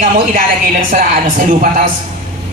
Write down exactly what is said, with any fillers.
mo ilalagay lang sa ano sa lupa tapos